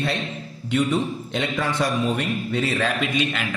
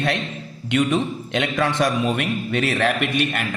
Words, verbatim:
high due to electrons are moving very rapidly and